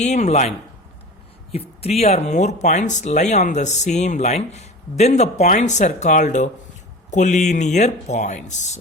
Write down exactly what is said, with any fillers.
same line. If three or more points lie on the same line, then the points are called collinear points.